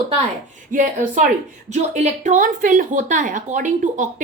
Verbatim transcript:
होता है, ये सॉरी जो इलेक्ट्रॉन फिल होता है अकॉर्डिंग टू ऑक्टेट